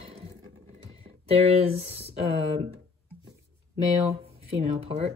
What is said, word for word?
There is a male, female part.